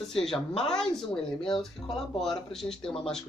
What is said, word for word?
Ou seja, mais um elemento que colabora para a gente ter uma masculinidade